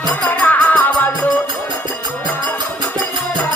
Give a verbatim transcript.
వాళ్ళు